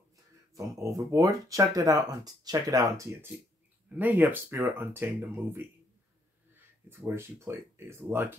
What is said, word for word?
from Overboard. Check it out on check it out on T N T. And then you have Spirit Untamed, the movie. It's where she played is Lucky.